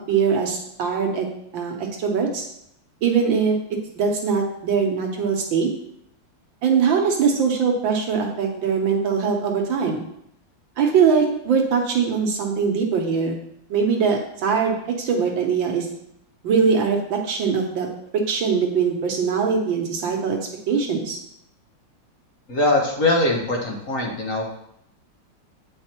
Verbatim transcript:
appear as tired uh, extroverts, even if it, that's not their natural state? And how does the social pressure affect their mental health over time? I feel like we're touching on something deeper here. Maybe the tired extrovert idea is really a reflection of the friction between personality and societal expectations. That's really important point, you know.